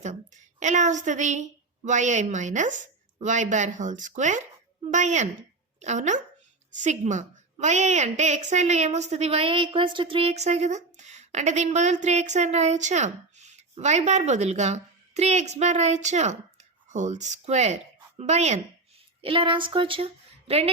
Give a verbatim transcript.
ఎలా వస్తుంది? yi minus y bar whole square by n. అవునా? సిగ్మా yi అంటే xiలో ఏమొస్తుంది? yi equals to three X I కదా, అంటే దీని బదులు త్రీ ఎక్స్ అని రాయొచ్చా? y బార్ బదులుగా three X bar రాయొచ్చా? Whole square by n ఇలా రాసుకోవచ్చు. రెండు